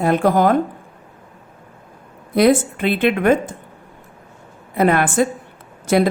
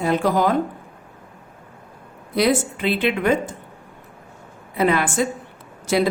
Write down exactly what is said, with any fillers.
alcohol is treated with an acid, generally